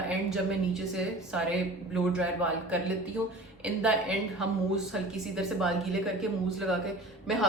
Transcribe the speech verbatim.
and जब मैं नीचे से सारे ब्लो ड्रायर बाल कर लेती हूँ, इन द एंड हम मूव्स हल्की सी इधर से बाल गीले करके मूव्स लगा के मैं